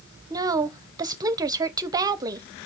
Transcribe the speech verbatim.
No, the splinters hurt too badly.